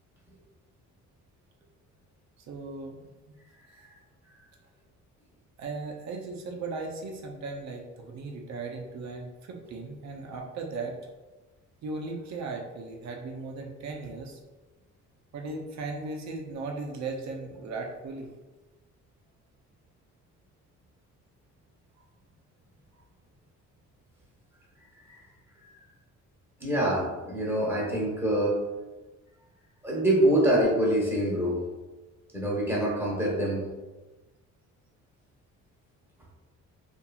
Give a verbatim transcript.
So I, as usual, but I see sometime like Dhoni retired in two thousand fifteen, and after that, he only play I P L. It had been more than ten years, but his fan base is not is less than Virat Kohli. Yeah, you know, I think uh, they both are equally same, bro. You know, we cannot compare them.